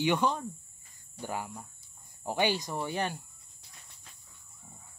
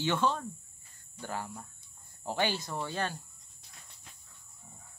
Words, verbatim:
Yun. Drama. Okay, so yan.